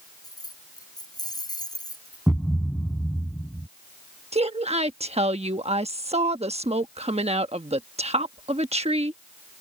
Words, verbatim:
Didn't I tell you I saw the smoke coming out of the top of a tree?